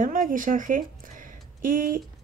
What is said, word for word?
el maquillaje y